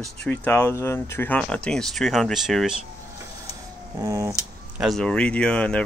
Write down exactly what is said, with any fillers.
It's three thousand three hundred, I think it's three hundred series. Mm, has the radio and everything.